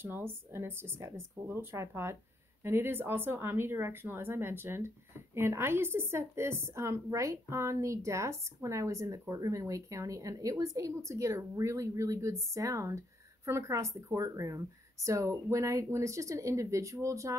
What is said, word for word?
and it's just got this cool little tripod, and it is also omnidirectional, as I mentioned. And I used to set this um, right on the desk when I was in the courtroom in Wake County, and it was able to get a really, really good sound from across the courtroom. So when I when it's just an individual job,